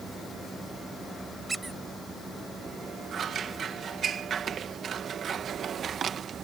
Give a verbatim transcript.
(no speech)